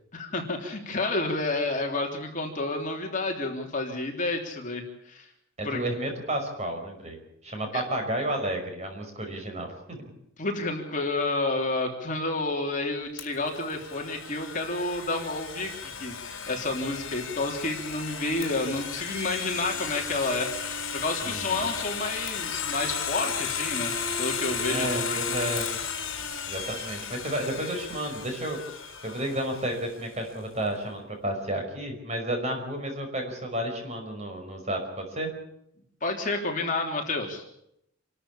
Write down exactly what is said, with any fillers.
Cara, é, agora tu me contou a novidade, eu não fazia ideia disso daí. É do Porque, Hermeto Pascoal, lembrei. Chama é, Papagaio Alegre, a música original. puta, quando, quando eu desligar o telefone aqui, eu quero dar uma, ouvir que, que- essa música aí, por causa que não me veio, eu não consigo imaginar como é que ela é. Por causa que o som é um som mais, mais forte, assim, né? Pelo que eu vejo É, no pois YouTube. é, exatamente. Mas você vai- depois eu te mando. Deixa eu. Eu vou ter que dar uma saída que minha cachorra tá chamando pra passear aqui, mas é na rua mesmo eu pego o celular e te mando no, no zap, pode ser? Pode ser, combinado, Matheus.